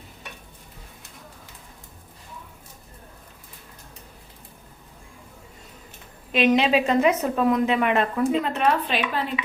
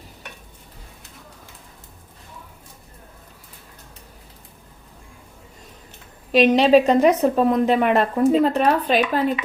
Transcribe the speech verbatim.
ಎಣ್ಣೆ ಬೇಕಂದ್ರೆ ಸ್ವಲ್ಪ ಮುಂದೆ ಮಾಡಿ ಹಾಕೊಂಡು ನಿಮ್ಮ ಹತ್ರ ಫ್ರೈ ಪ್ಯಾನ್ ಇತ್ತು